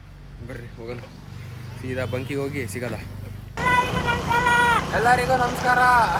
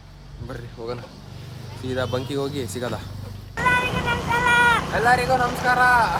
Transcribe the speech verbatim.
ಬರ್ರಿ ಹೋಗೋಣ, ಸೀದಾ ಬಂಕಿಗೆ ಹೋಗಿ ಸಿಗಲ್ಲ. ಎಲ್ಲರಿಗೂ ನಮಸ್ಕಾರ.